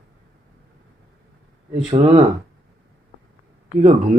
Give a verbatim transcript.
এই শোনো না, কি গো ঘুমিয়ে